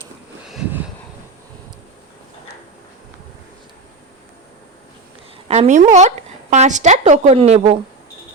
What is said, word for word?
আমি মোট পাঁচটা টোকন নেব।